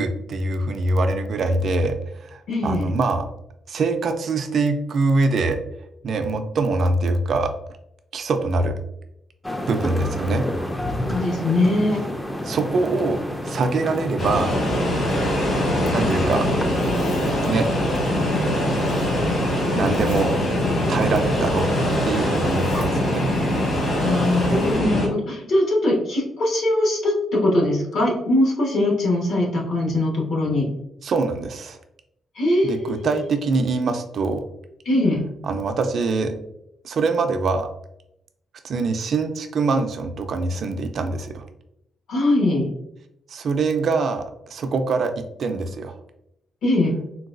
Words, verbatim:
っていう風に言われるぐらいで、あの、ええまあ、生活していく上で、ね、最もなんていうか、基礎となる部分ですよね。そうですね。そこを下げられれば、なんていうか、ね、何でも耐えられるだろうっていう風に思います。なるほどなるほど。じゃあちょっと引っ越しをしたってことですか？もう少し家賃を抑えた感じのところに。そうなんです。へで、具え。体的に言いますと、ええ。あの、私、それまでは普通に新築マンションとかに住んでいたんですよ。はい。それが、そこから一転ですよ。ええ。